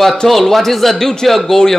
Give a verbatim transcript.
We are told what is the duty of Gauriya